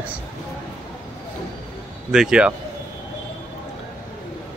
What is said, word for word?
देखिए आप।